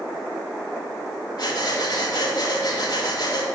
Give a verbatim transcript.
(no speech)